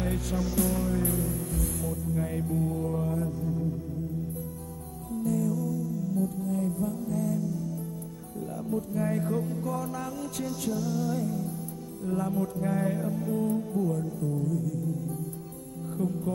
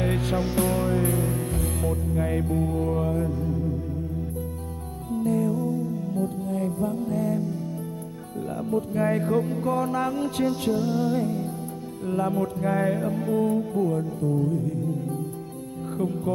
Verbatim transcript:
trong tôi một ngày buồn. Nếu một ngày vắng em là một ngày không có nắng trên trời, là một ngày âm u buồn tủi, không có